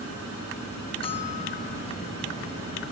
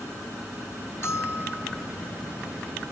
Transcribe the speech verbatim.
(no speech)